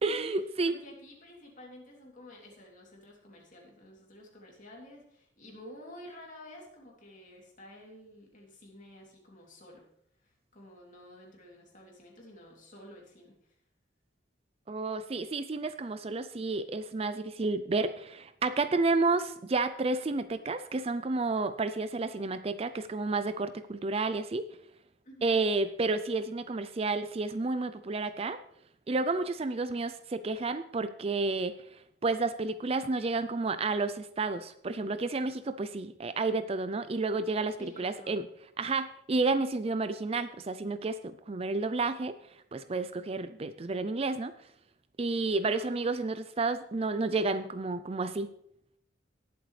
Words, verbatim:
Porque Sí. aquí principalmente son como eso, en los centros comerciales, en los centros comerciales y muy rara vez como que está el, el cine así como solo, como no dentro de un establecimiento, sino solo el cine. Oh, sí, sí, cines como solo sí es más difícil ver. Acá tenemos ya tres cinetecas que son como parecidas a la Cinemateca, que es como más de corte cultural y así. Ujú. Eh, pero sí, el cine comercial sí es muy, muy popular acá. Y luego muchos amigos míos se quejan porque pues las películas no llegan como a los estados. Por ejemplo, aquí en Ciudad de México, pues sí, eh, hay de todo, ¿no? Y luego llegan las Sí, hay películas todo. en, ajá, y llegan en su idioma original. O sea, si no quieres como ver el doblaje, pues puedes escoger, ve- pues, ver en inglés, ¿no? Y varios amigos en otros estados no, no llegan como, como así.